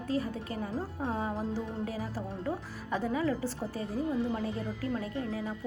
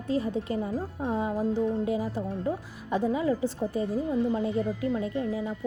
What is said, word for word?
ಅದಕ್ಕೆ ನಾನು ಒಂದು ಉಂಡೆನ ತಗೊಂಡು ಅದನ್ನು ಲಟ್ಟಿಸ್ಕೊತಾ ಇದ್ದೀನಿ. ಒಂದು ಮಣೆಗೆ ರೊಟ್ಟಿ ಮಣೆಗೆ ಎಣ್ಣೆನ